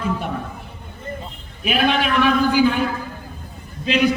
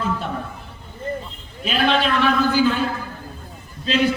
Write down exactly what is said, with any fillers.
চিন্তা এর মানে আমার বুঝি নাই।